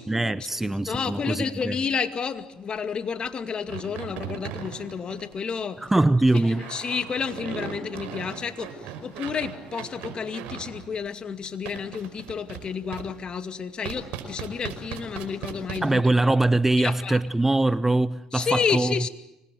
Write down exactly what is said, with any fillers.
Diversi, non No, sono quello così del diversi. duemila, i co- guarda, l'ho riguardato anche l'altro giorno, l'avrò guardato duecento volte, quello, Oddio mio. sì, quello è un film veramente che mi piace, ecco, oppure i post-apocalittici di cui adesso non ti so dire neanche un titolo perché li guardo a caso, se- cioè io ti so dire il film ma non mi ricordo mai il Vabbè, nome. quella roba da Day After Tomorrow l'ha Sì, sì, fatto sì.